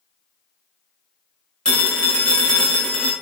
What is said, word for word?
(no speech)